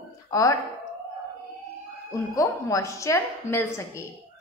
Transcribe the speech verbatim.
और उनको मॉइस्चर मिल सके।